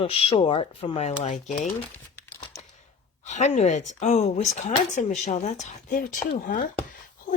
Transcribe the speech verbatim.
short for my liking. Hundreds. Oh, Wisconsin, Michelle. That's hot there too, huh?